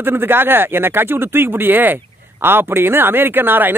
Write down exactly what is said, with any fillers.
என்னை கட்சி விட்டு தூக்கி போடியே அப்படின்னு அமெரிக்க நாராயணன்